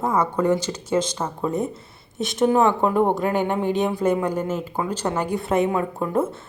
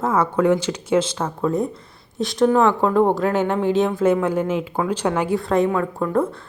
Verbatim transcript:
ಹಾಕ್ಕೊಳ್ಳಿ, ಒಂದು ಚಿಟಿಕೆ ಅಷ್ಟು ಹಾಕ್ಕೊಳ್ಳಿ. ಇಷ್ಟನ್ನು ಹಾಕ್ಕೊಂಡು ಒಗ್ಗರಣೆನ ಮೀಡಿಯಮ್ ಫ್ಲೇಮಲ್ಲೇ ಇಟ್ಕೊಂಡು ಚೆನ್ನಾಗಿ ಫ್ರೈ ಮಾಡಿಕೊಂಡು